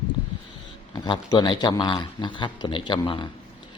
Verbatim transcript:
นะครับตัวไหนจะมานะครับตัวไหนจะมา